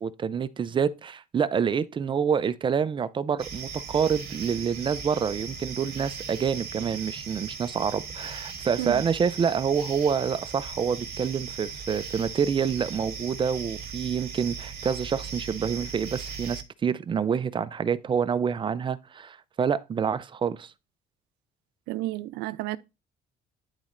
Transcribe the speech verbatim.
وتنمية الذات، لأ لقيت إن هو الكلام يعتبر متقارب لل للناس برّه، يمكن دول ناس أجانب كمان مش ن مش ناس عرب، ف إمم. فأنا شايف لأ هو هو لأ صح هو بيتكلم في في في material لأ موجودة، وفي يمكن كذا شخص مش إبراهيم الفقي بس، في ناس كتير نوّهت عن حاجات هو نوّه عنها، فلأ بالعكس خالص. جميل، أنا كمان